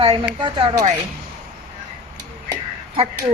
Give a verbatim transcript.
ไปมันก็จะอร่อยผักกู